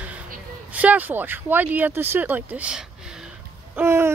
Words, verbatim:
Sasquatch, why do you have to sit like this? Uh,